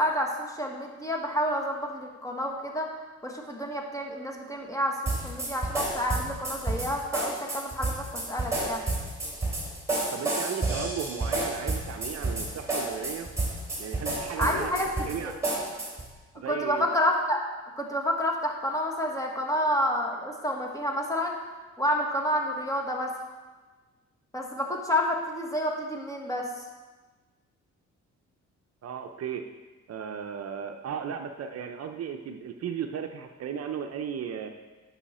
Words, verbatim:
قاعدة على السوشيال ميديا بحاول اظبط لي القناه وكده واشوف الدنيا بتعمل الناس بتعمل ايه على السوشيال ميديا عشان ابدا اعمل لي قناه زيها. فقلت اكلم حضرتك واسالك يعني. طب انت عندك توجه معين عايز تعمليه عن الصحه البدنيه؟ يعني هل في حاجه عندي حاجات كتير. كنت بفكر افتح كنت بفكر افتح قناه مثلا زي قناه قصه وما فيها مثلا، واعمل قناه عن الرياضه مثلا، بس ما كنتش عارفه ابتدي ازاي وابتدي منين بس. اه اوكي. اه, آه لا بس يعني قصدي انت الفيزيوثيرابي هتتكلمي عنه من اي